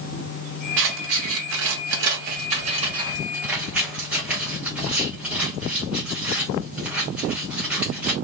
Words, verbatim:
(no speech)